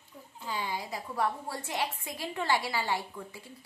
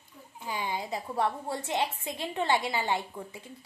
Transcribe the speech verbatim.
হ্যাঁ দেখো বাবু বলছে এক সেকেন্ডও লাগে না লাইক করতে, কিন্তু